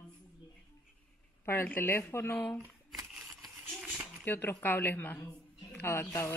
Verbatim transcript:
para el teléfono y otros cables más adaptadores.